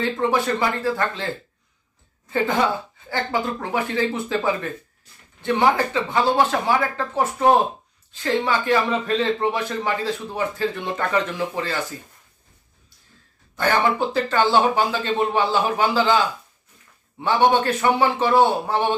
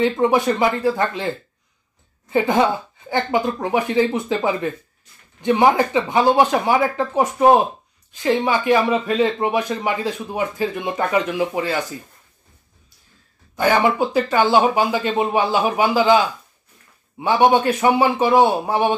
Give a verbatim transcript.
এই প্রবাসের মাটিতে থাকলে সেটা একমাত্র প্রবাসীরাই বুঝতে পারবে যে মার একটা ভালোবাসা, মার একটা কষ্ট। সেই মাকে আমরা ফেলে প্রবাসের মাটিতে শুধু অর্থের জন্য, টাকার জন্য পড়ে আসি। তাই আমার প্রত্যেকটা আল্লাহর বান্দাকে বলবো, আল্লাহর বান্দারা মা বাবাকে সম্মান করো, মা বাবা